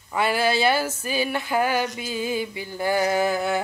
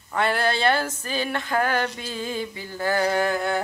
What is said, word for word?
على ياسين حبيب الله.